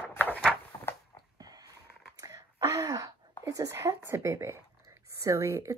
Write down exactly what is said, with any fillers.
Ah, it just had to, baby. Silly.